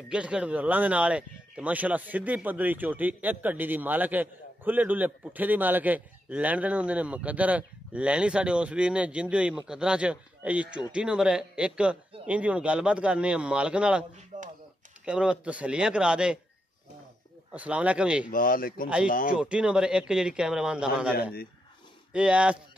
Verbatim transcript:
Git Git बजरलों के नाल है तो माशाल्लाह सीधी पद्धरी चोटी एक हड्डी की मालक है, खुले डुले पुट्ठे की मालक है। लैन देने होंगे ने मुकद्दर, लैनी साढ़े उस वीर ने जिंदे हुई मुकद्दरां च जी चोटी नंबर है एक। इनकी हुण गलबात करने मालक नाल, कैमरा तसलियां करा दे। अस्सलाम वालेकुम जी। वालेकुम सलाम। चोटी नंबर एक जी कैमरामैन दहां दा है, ये